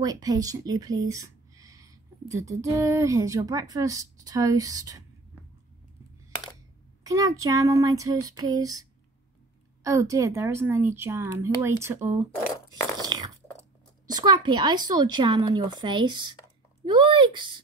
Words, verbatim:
Wait patiently, please. Du -du -du. Here's your breakfast toast. Can I have jam on my toast, please? Oh dear, there isn't any jam. Who ate it all? Scrappy, I saw jam on your face. Yikes!